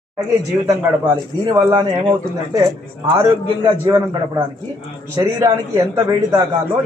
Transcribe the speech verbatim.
అలాగే జీవితం గడపాలి. దీనివల్ల ఏమవుతుందంటే ఆరోగ్యంగా జీవనం గడపడానికి శరీరానికి ఎంత వేడి తాకాలో